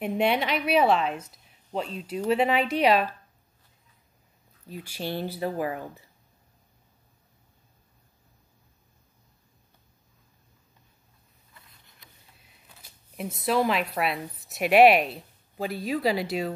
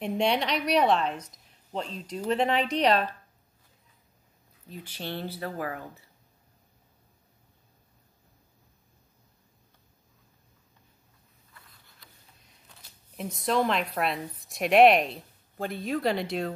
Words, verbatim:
And then I realized what you do with an idea, you change the world. And so, my friends, today, what are you going to do